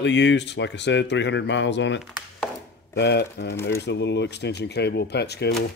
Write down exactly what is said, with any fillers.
used, like I said, three hundred miles on it. That, and there's a little extension cable, patch cable.